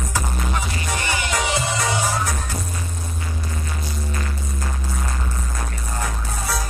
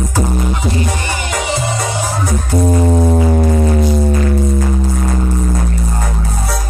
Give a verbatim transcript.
(no speech)